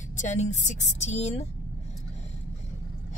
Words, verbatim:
turning sixteen.